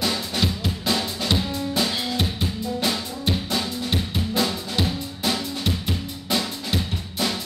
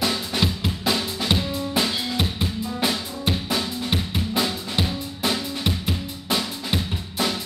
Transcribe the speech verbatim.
(no speech)